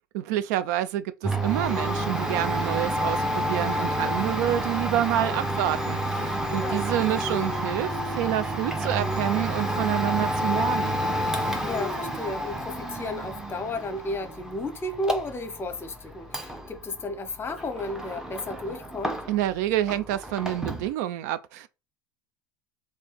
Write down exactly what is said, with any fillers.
Üblicherweise gibt es immer Menschen, die gerne Neues ausprobieren und andere, die lieber mal abwarten. Und diese Mischung hilft, Fehler früh zu erkennen und voneinander zu lernen. Ja, verstehe. Und profitieren auf Dauer dann eher die Mutigen oder die Vorsichtigen? Gibt es denn Erfahrungen, wer besser durchkommt? In der Regel hängt das von den Bedingungen ab.